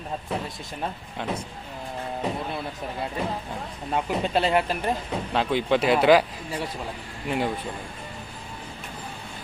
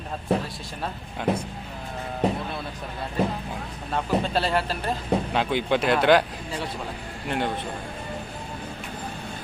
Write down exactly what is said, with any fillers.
ಹತ್ತು service station ಮೂರನೇ owner sir ಗಾಡಿ ಒಂದು ನಾಲ್ಕು ಇಪ್ಪತ್ತೆಲ್ಲ ಹೇಳ್ತಾನೆ ರೀ ನಾಲ್ಕು ಇಪ್ಪತ್ತು ಹೇಳ್ತಾರೆ ನೆಗೋಷಿಯಬಲ್ ನೆಗೋಷಿಯಬಲ್